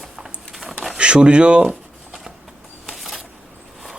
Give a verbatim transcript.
সূর্য